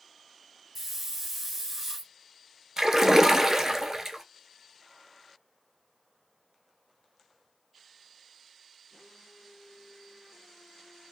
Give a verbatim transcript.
(no speech)